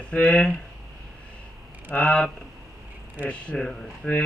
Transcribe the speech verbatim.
C, app, S R C.